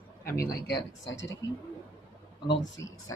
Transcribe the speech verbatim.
I mean, like, get excited again? Well, not see excited.